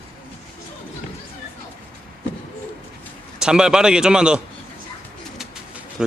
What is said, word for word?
잔발 빠르게 좀만 더.